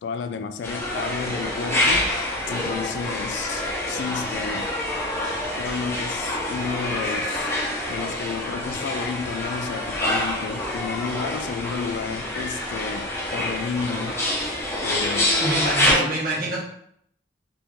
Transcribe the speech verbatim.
todas las demás áreas de la clase. Entonces, sí, está realmente es uno de los, de los que yo creo que es favorito, ¿no? O sea, totalmente. En primer lugar, en segundo lugar, este, por el niño. Eh, me imagino, me imagino